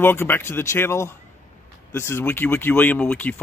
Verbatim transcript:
Welcome back to the channel. This is Wiki Wiki William, a Wiki